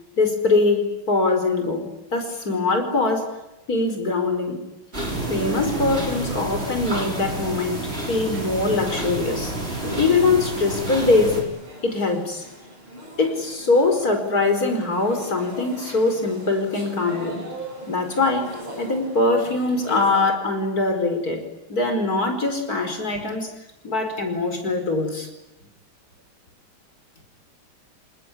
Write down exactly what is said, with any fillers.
They spray, pause, and go. A small pause feels grounding. Famous perfumes often make that moment feel more luxurious. Even on stressful days, it helps. It's so surprising how something so simple can calm you. That's why I think perfumes are underrated. They are not just fashion items but emotional tools.